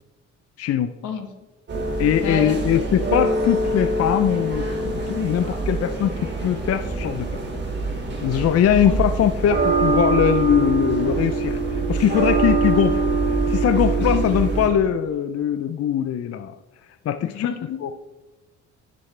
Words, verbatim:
chez nous. Oh. Et, et, Ouais. et c'est pas toutes les femmes ou n'importe quelle personne qui peut faire ce genre de choses. Genre, il y a une façon de faire pour pouvoir le, le- le réussir. Parce qu'il faudrait qu'il qu'il gonfle. Si ça gonfle pas, ça donne pas le, le- le goût et la, la texture qu'il faut.